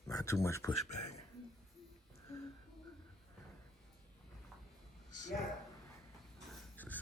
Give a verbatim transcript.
Not too much pushback. Yeah.